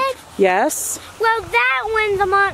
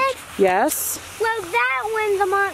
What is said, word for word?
Yes? Well, that one's a monster.